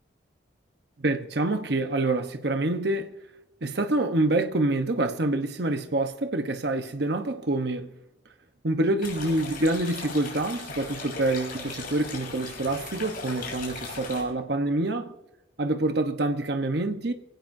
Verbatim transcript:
Beh, diciamo che allora sicuramente è stato un bel commento, questa è una bellissima risposta perché sai, si denota come un periodo di di grande difficoltà, soprattutto per il tuo settore, quindi quello scolastico, come quando c'è stata la pandemia, abbia portato tanti cambiamenti